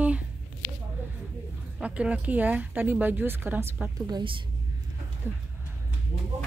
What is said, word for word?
laki-laki ya, tadi baju sekarang sepatu guys. Tuh.